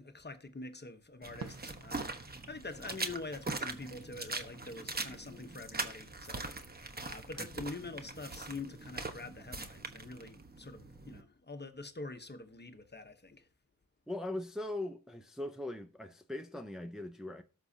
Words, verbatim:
eclectic mix of, of artists. Uh, I think that's, I mean, in a way, that's what drew people to it. Right? Like there was kind of something for everybody. So, uh, but the, the nu metal stuff seemed to kind of grab the headlines. They really sort of, you know, all the, the stories sort of lead with that, I think. Well, I was so, I so totally, I spaced on the idea that you were